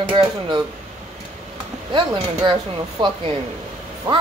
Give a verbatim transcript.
Lemongrass from the that lemongrass from the fucking